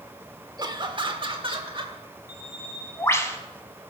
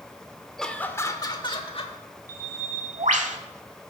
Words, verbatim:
(no speech)